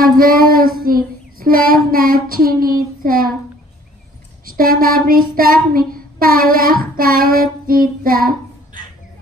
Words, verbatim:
волосы, словно пшеница, что на приставне полях колотится.